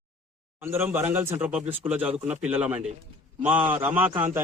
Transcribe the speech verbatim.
అందరం Warangal central public స్కూల్లో చదువుకున్న పిల్లలమండి. మా రమాకాంత్